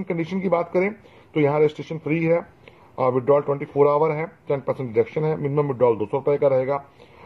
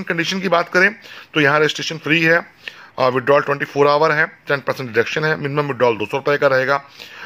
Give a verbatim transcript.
Condition की बात करें तो यहाँ रजिस्ट्रेशन फ्री है, विड्रॉल ट्वेंटी फोर आवर है, टेन परसेंट डिडक्शन है, मिनिमम विड्रॉल दो सौ रुपये का रहेगा।